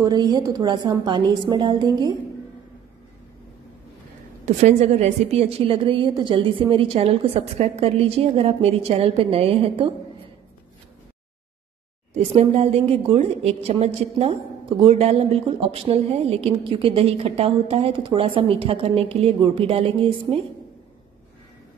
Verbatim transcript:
हो रही है तो थोड़ा सा हम पानी इसमें डाल देंगे। तो फ्रेंड्स, अगर रेसिपी अच्छी लग रही है तो जल्दी से मेरी चैनल को सब्सक्राइब कर लीजिए अगर आप मेरी चैनल पर नए हैं तो। तो इसमें हम डाल देंगे गुड़, एक चम्मच जितना। तो गुड़ डालना बिल्कुल ऑप्शनल है, लेकिन क्योंकि दही खट्टा होता है तो थोड़ा सा मीठा करने के लिए गुड़ भी डालेंगे इसमें।